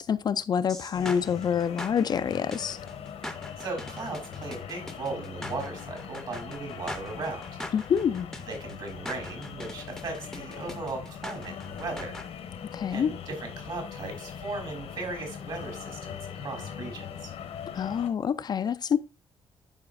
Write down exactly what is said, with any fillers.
influence weather patterns over large areas. So clouds play a big role in the water cycle by moving water around. Mm-hmm. They can bring rain, which affects the overall climate and weather. Okay. And different cloud types form in various weather systems across regions. Oh, okay. That's